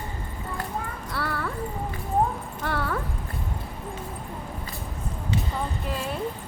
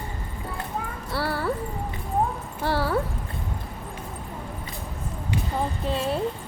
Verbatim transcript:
Oke.